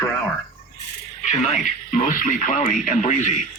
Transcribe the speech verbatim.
per hour. Tonight, mostly cloudy and breezy.